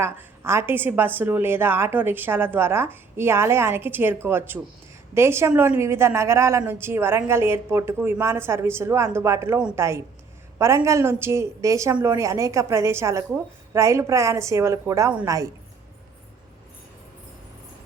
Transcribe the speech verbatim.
RTC బస్సులు లేదా auto రిక్షాల ద్వారా ఈ ఆలయానికి చేరుకోవచ్చు. దేశంలోని వివిధ నగరాల నుంచి వరంగల్ ఎయిర్పోర్టుకు విమాన సర్వీసులు అందుబాటులో ఉంటాయి. వరంగల్ నుంచి దేశంలోని అనేక ప్రదేశాలకు రైలు ప్రయాణ సేవలు కూడా ఉన్నాయి.